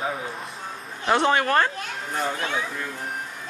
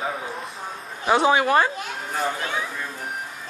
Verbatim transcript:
That was only one? No, I got like three of them.